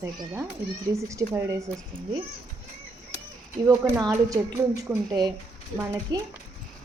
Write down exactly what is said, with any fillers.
వస్తాయి కదా, ఇది త్రీ సిక్స్టీ ఫైవ్ డేస్ వస్తుంది. ఇవి ఒక నాలుగు చెట్లు ఉంచుకుంటే మనకి